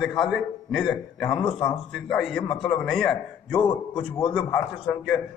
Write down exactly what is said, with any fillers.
दिखा ले नहीं दे। हम लोग सहनशीलता ये मतलब नहीं है जो कुछ बोल दो भारतीय संघ के